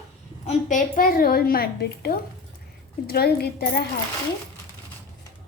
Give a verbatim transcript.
ಒಂದು paper roll ಮಾಡಿಬಿಟ್ಟು ಇದ್ರೊಳಗೆ ಈ ಥರ ಹಾಕಿ